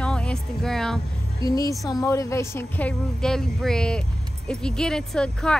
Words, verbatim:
on Instagram. You need some motivation, K Ruth Daily Bread. If you get into car